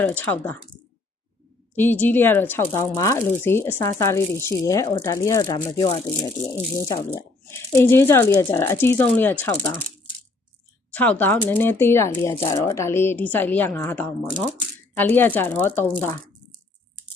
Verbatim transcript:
၆တောင်းဒီကြီးလေးကတော့၆တောင်းမှာအလိုစီအစားစားလေးတွေရှိရဲဟိုဒါလေးကတော့ဒါမပြောရသေးဘူးဒီအင်ဂျင်ကြောက်လေးကအင်ဂျင်ကြောက်လေးကကြတာအကြီးဆုံးလေးက၆တောင်း၆တောင်းနည်းနည်းသေးတာလေးကကြတော့ဒါလေးဒီ site လေးက၅တောင်းပေါ့နော်ဒါလေးကကြတော့၃တောင်း